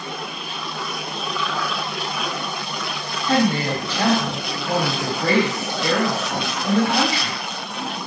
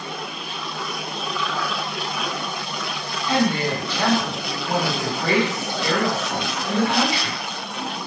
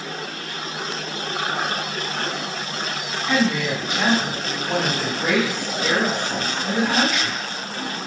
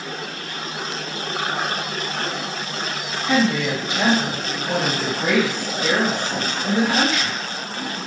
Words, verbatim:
Henrietta Temple, one of the greatest lyricists in the country.